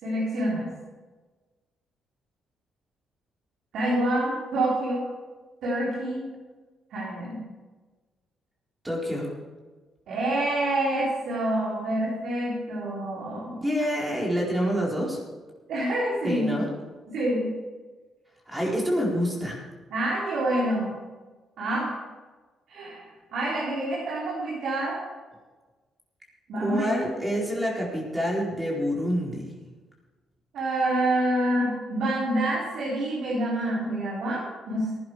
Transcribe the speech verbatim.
Seleccionas Taiwán, Tokyo, Turkey, Thailand. Tokio. Eso, perfecto. ¡Yay! ¿La tenemos las dos? Sí, sí, ¿no? Sí. Ay, esto me gusta. Ah, qué bueno. Ah. Ay, la que viene está complicada. Vamos. ¿Cuál es la capital de Burundi? Uh, Bandar Seri Begaman. Begaman. No sé.